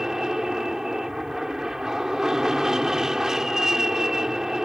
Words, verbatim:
(no speech)